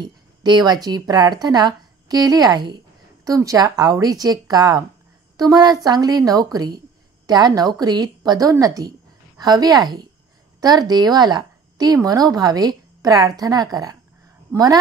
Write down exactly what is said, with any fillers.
देवाची प्रार्थना केली आहे. तुमच्या आवडीचे काम, तुम्हाला चांगली नोकरी, त्या नोकरीत पदोन्नती हवी आहे तर देवाला ती मनोभावे प्रार्थना करा. मना